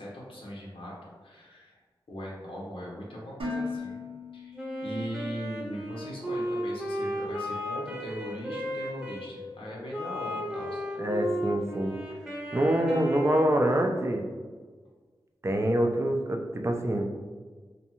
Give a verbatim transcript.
sete opções de mapa, ou é nove, ou é oito, alguma coisa assim. E você escolhe também se você vai ser contra terrorista ou terrorista. Aí é bem da hora e tal. É, sim, sim. No, no Valorant tem outros, tipo assim,